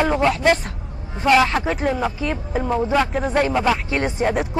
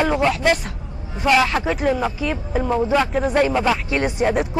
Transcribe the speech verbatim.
قال له احبسها. فحكيت للنقيب الموضوع كده زي ما بحكي لسيادتكم.